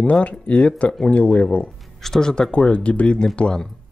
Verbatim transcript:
и это Unilevel. Что же такое гибридный план?